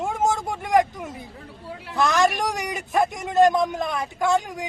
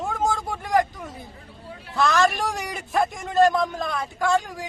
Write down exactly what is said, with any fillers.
మూడు మూడు గుడ్లు పెట్టుంది. కార్లు వీడి సతీనుడే మమ్మల్ని అధికారులు